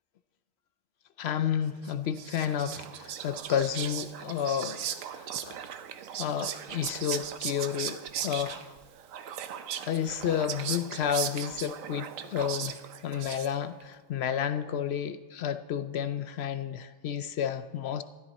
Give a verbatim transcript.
I'm a big fan of uh, Kazuo uh, uh, Ishiguro. Uh, his uh, book have this uh, quite uh, mela- melancholy uh, to them, and his uh, most